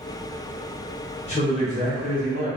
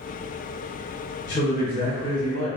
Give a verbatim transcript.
She'll live exactly as you like.